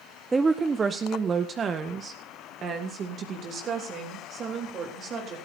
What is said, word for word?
They were conversing in low tones, and seemed to be discussing some important subject.